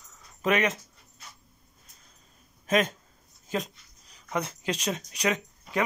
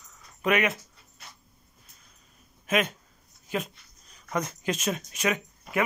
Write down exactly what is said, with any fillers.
Buraya gel. Hey. Gel. Hadi geç içeri. İçeri. Gel.